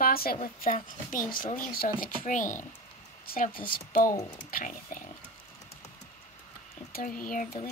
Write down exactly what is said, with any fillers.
faucet with the leaves. The leaves are the drain instead of this bowl kind of thing. And through here, the leaves